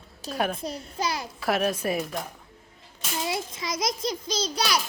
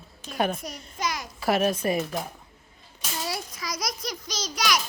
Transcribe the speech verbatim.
Kara, kara sevda. Kara, kara çiftliğinden.